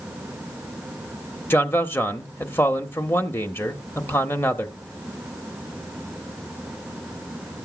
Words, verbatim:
Jean Valjean had fallen from one danger upon another.